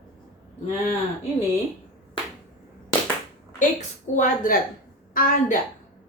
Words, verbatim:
Nah, ini X kuadrat. Ada.